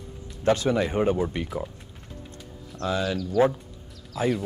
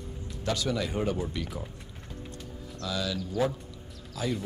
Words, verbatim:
That's when I heard about B Corp. And what I